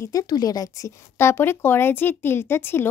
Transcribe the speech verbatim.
তুলে রাখছি। তারপরে কড়াই যে তেলটা ছিল